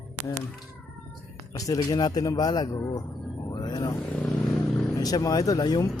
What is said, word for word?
Ayan. Tapos nilagyan natin ng balag. Oo. Oo, ayan o. Ayan siya mga idol. Yung